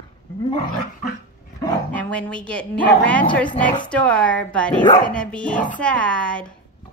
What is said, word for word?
And when we get new renters next door, Buddy's gonna be sad.